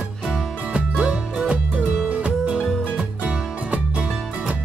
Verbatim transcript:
(no speech)